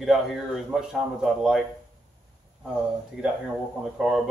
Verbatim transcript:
get out here as much time as I'd like uh, to get out here and work on the car. But